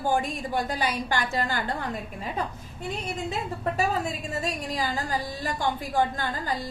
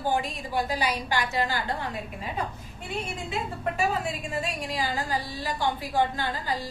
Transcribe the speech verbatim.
Body ഇതുപോലത്തെ line pattern ആണ് വന്നിരിക്കുന്നത് കേട്ടോ. ഇനി ഇതിന്റെ ദുപ്പട്ട വന്നിരിക്കുന്നത് ഇങ്ങനെയാണ്. നല്ല കോംഫി കോട്ടൺ ആണ്. നല്ല